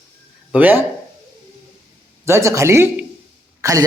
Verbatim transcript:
बघूया जायचं खाली खाली